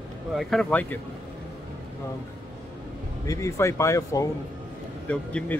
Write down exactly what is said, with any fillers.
Well, I kind of like it. Um, maybe if I buy a phone, they'll give me